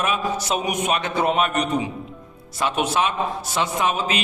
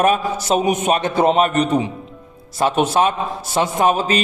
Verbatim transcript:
સૌનું સ્વાગત કરવામાં આવ્યું હતું. સાથોસાથ સંસ્થા વતી